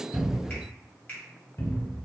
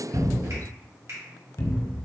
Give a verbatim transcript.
(no speech)